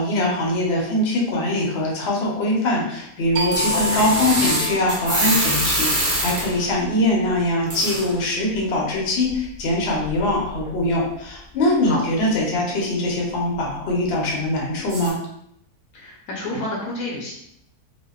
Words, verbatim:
医疗行业的分区管理和操作规范，比如区分高风险区要和安全区，还可以像医院那样记录食品保质期，减少遗忘和误用。那你觉好。得在家推行这些方法会遇到什么难处吗？那厨房的空间有限。